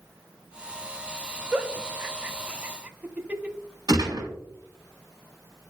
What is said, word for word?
(no speech)